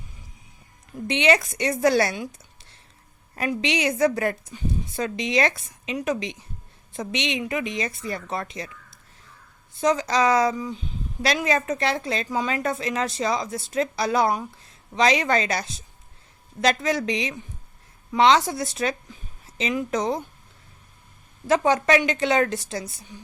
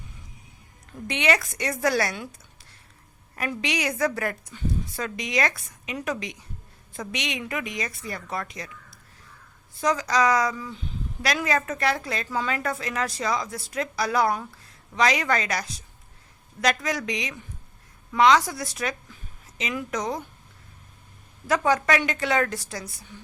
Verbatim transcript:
dx is the length and b is the breadth. So dx into b. So b into dx we have got here. So um, then we have to calculate moment of inertia of the strip along y y dash. That will be mass of the strip into the perpendicular distance.